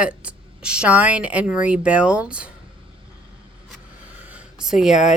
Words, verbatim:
Shine and Rebuild. So yeah,